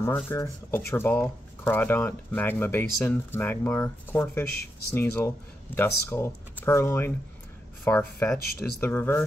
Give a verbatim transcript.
Marker, Ultra Ball, Crawdaunt, Magma Basin, Magmar, Corphish, Sneasel, Duskull, Purloin. Farfetch'd is the reverse.